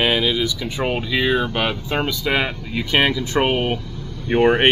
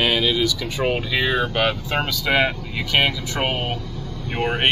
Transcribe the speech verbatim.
and it is controlled here by the thermostat. You can control your